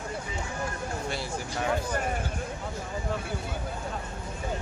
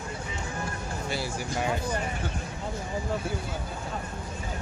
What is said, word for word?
It's embarrassing.